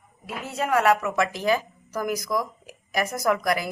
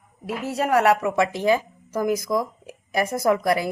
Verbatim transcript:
Division वाला property है तो हम इसको ऐसे सॉल्व करेंगे।